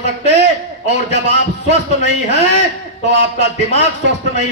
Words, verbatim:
सकते, और जब आप स्वस्थ नहीं हैं तो आपका दिमाग स्वस्थ नहीं